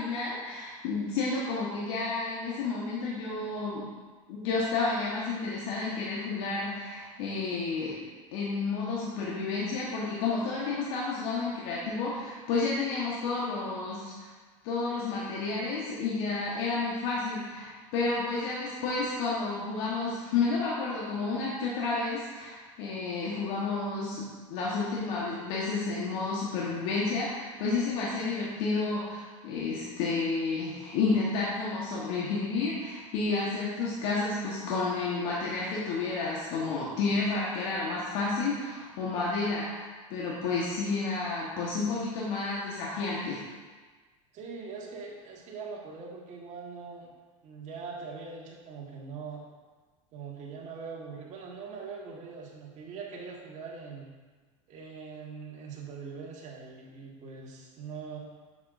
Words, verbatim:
final, siendo como que ya en ese momento yo yo estaba ya más interesada en querer jugar, eh, en modo supervivencia, porque como todo el tiempo estábamos jugando en creativo, pues ya teníamos todos los todos los materiales y ya era muy fácil. Pero pues ya después cuando jugamos, no me acuerdo, como una que otra vez, eh, jugamos las últimas veces en modo supervivencia, pues sí se me hacía divertido este intentar como sobrevivir y hacer tus casas pues con el material que tuvieras, como tierra, que era lo más fácil, o madera, pero pues sí era pues un poquito más desafiante. Sí, es que, es que ya me acordé porque igual no, ya te había dicho como que no, como que ya me había aburrido, bueno, no me había aburrido, sino que yo ya quería jugar en, en, en supervivencia y, y pues no.